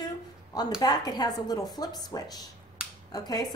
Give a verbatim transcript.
On the back, it has a little flip switch. Okay, so